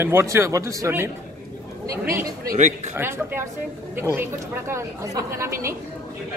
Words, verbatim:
And what's your what is your name? Rick. Rick. Rick.